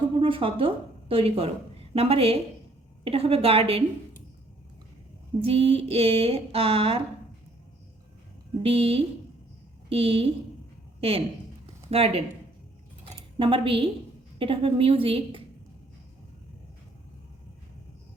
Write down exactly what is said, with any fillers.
অর্থপূর্ণ শব্দ তৈরি করো। নাম্বার এ, এটা হবে গার্ডেন, জি এ আর D E N, garden. Number B, এটা হবে মিউজিক,